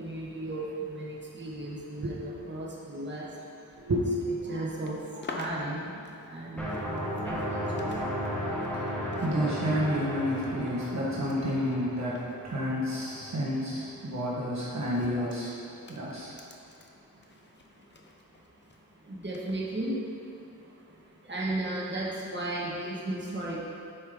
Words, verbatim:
community of human experiences that across vast stretches of time and The shared human experience, that's something that transcends borders and years, does. definitely, and uh, that's why it is historic.